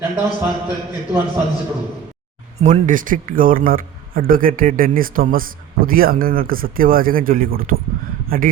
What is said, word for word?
രണ്ടാം സ്ഥാനത്ത് എത്തുവാൻ സാധിച്ചിട്ടുള്ളൂ. മുൻ district governor advocate Dennis Thomas പുതിയ അംഗങ്ങൾക്ക് സത്യവാചകം ചൊല്ലിക്കൊടുത്തു.